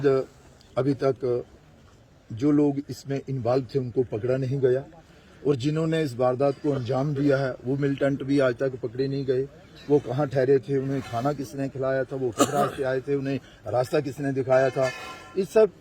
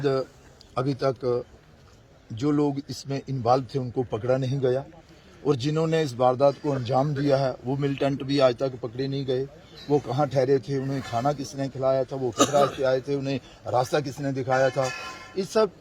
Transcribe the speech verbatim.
अभी तक जो लोग इसमें इन्वॉल्व थे उनको पकड़ा नहीं गया और जिन्होंने इस वारदात को अंजाम दिया है वो मिलिटेंट भी आज तक पकड़े नहीं गए। वो कहाँ ठहरे थे, उन्हें खाना किसने खिलाया था, वो किस रास्ते आए थे, उन्हें रास्ता किसने दिखाया था, इस सब